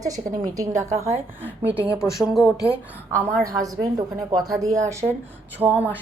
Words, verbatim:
সেখানে মিটিং ডাকা হয়, মিটিংয়ে প্রসঙ্গ ওঠে। আমার হাজব্যান্ড ওখানে কথা দিয়ে আসেন ছ মাস